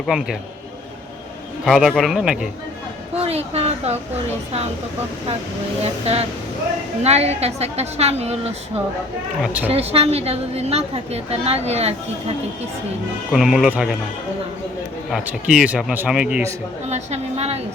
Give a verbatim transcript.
কম কেন? খাওয়া দাওয়া করেন না নাকি? করি, খাওয়া দাওয়া করি, সাউন্ড তো কম থাকবে। একটা নারীর কাছে একটা স্বামী হলো সব। আচ্ছা, সেই স্বামীটা যদি না থাকে তা নারীর আর কি থাকে? কিছুই না, কোনো মূল্য থাকে না। আচ্ছা, কি হয়েছে আপনার স্বামী? কি হয়েছে? আমার স্বামী মারা গেছে।